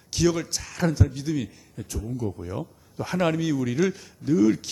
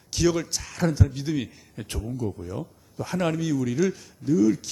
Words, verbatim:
기억을 잘하는 사람 믿음이 좋은 거고요. 또 하나님이 우리를 늘